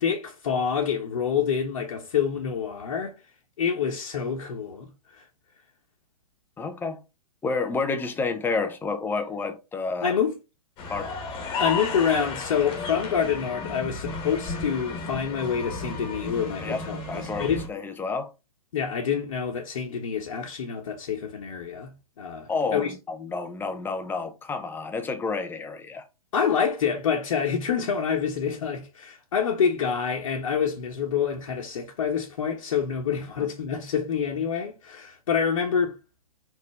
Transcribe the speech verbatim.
thick fog. It rolled in like a film noir. It was so cool. Okay. Where where did you stay in Paris? What what what? Uh, I moved. Part? I moved around. So from Gare du Nord, I was supposed to find my way to Saint Denis, where my yep, hotel was. That's where I stayed as well. Yeah, I didn't know that Saint Denis is actually not that safe of an area. Uh, oh was, no no no no no! Come on, it's a great area. I liked it, but uh, it turns out when I visited, like. I'm a big guy, and I was miserable and kind of sick by this point, so nobody wanted to mess with me anyway. But I remember